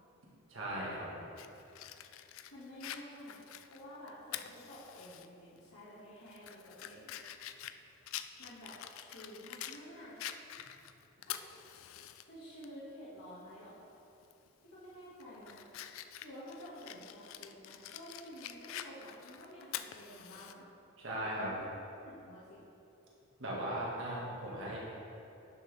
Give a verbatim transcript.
ใช่มันไม่ได้เพราะว่าแบบไม่ตกเองใช่แล้วไม่ให้มันตกเองมันแบบคือมากจะชื้นเผ็ดร้อนไหมหรอพี่ก็ไม่แน่ใจนะหรือว่ามันจะเผ็ดร้อนเองก็ไม่มีไม่ใช่แบบไม่มีอะไรเองบ้างใช่ครับแบบว่าผมให้